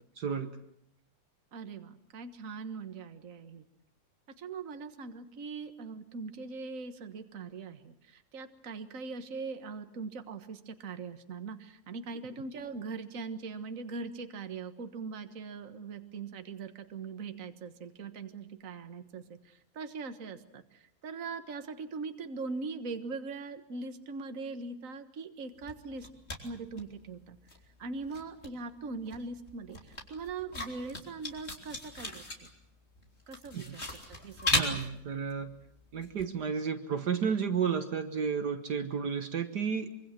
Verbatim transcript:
सुरळीत. अरे वाह! काय छान म्हणजे आयडिया आहे ही. अच्छा मग मला सांगा, की अ, तुमचे जे सगळे कार्य आहे, त्यात काही-काही असे अ, तुमच्या ऑफिसचे कार्य असणार ना आणि काही-काही तुमच्या घरच्यांचे म्हणजे घरचे कार्य, कुटुंबाच्या व्यक्तींसाठी जर का तुम्ही भेटायचं असेल किंवा त्यांच्यासाठी काय आणायचं असेल, तसे असे असतात. तर अ, त्यासाठी तुम्ही ते दोन्ही वेगवेगळ्या लिस्टमध्ये लिहिता, की एकाच लिस्टमध्ये तुम्ही ते ठेवता? आणि मग ह्यातून या लिस्टमध्ये तुम्हाला वेळेचा अंदाज कसा काय बसतो? कसं विचार करतात हे सगळं? हां, तर अ, नक्कीच माझे जे प्रोफेशनल जे गोल असतात, जे रोजचे टू डू लिस्ट आहे ती